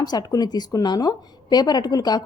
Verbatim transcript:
Grams అటుకుల్ని తీసుకున్నాను. Paper అటుకులు కాకుండా